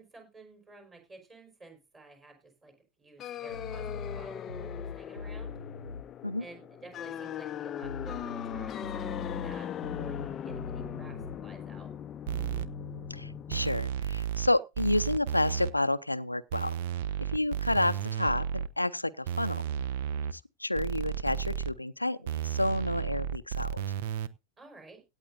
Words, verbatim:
something from my kitchen since I have just like a few spare plastic bottles hanging around. And it definitely seems like it'd be a lot more than getting any craft supplies out. Sure. So using a plastic bottle can work well. If you cut off the top, it acts like a funnel. Sure, you attach your tubing tightly so no air leaks out. All right.